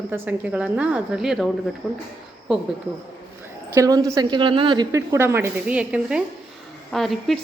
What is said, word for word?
ಅಂಥ ಸಂಖ್ಯೆಗಳನ್ನು ಅದರಲ್ಲಿ ರೌಂಡ್ ಕಟ್ಕೊಂಡು ಹೋಗಬೇಕು. ಕೆಲವೊಂದು ಸಂಖ್ಯೆಗಳನ್ನು ನಾವು ರಿಪೀಟ್ ಕೂಡ ಮಾಡಿದ್ದೀವಿ, ಯಾಕೆಂದರೆ ಆ ರಿಪೀಟ್